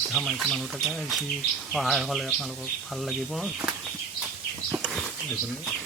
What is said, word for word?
সামাজিক মানুহ থাকে যি সহায় হ'লে আপোনালোকক ভাল লাগিব।